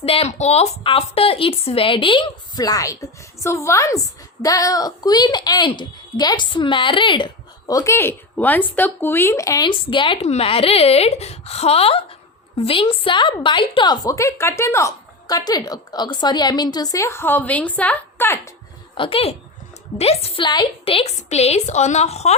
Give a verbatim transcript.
them off after its wedding flight. So once the queen ant gets married, okay, once the queen ants get married, her wings are bite off, okay, cutting off, cutted. Okay, sorry, I mean to say her wings are cut. Okay, this flight takes place on a hot